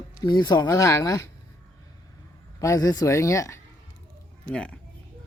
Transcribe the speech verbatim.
มีสองกระถางนะป้ายสวยๆอย่างเงี้ยเนี่ย